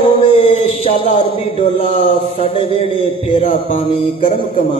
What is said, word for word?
शाला अरबी डोला साडे वेड़े फेरा पावी करम कमा